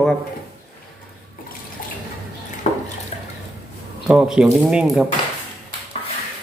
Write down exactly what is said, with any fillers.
ครับก็เขียวนิ่งๆครับ